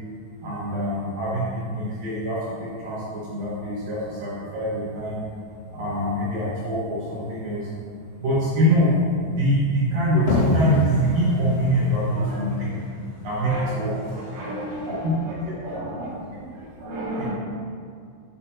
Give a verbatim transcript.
and um, having picnics there, you have to take transport to that place, you have to sacrifice your time, uh, maybe at work or something else. But you know, the the kind of sometimes the inconvenience that those will take and make it work.